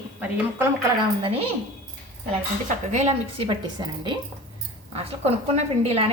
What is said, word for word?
మరి ముక్కలు ముక్కలుగా ఉందని లేకుంటే చక్కగా ఇలా మిక్సీ పట్టేసానండి. అసలు కొనుక్కున్న పిండి ఇలానే